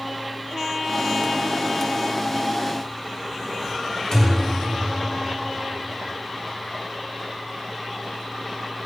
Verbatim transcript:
(no speech)